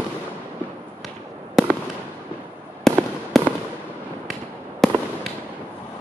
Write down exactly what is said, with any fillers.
(no speech)